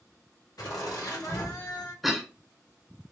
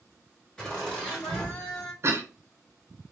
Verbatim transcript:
(no speech)